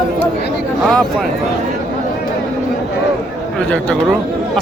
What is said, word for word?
হ্যাঁ পাই একটা করো।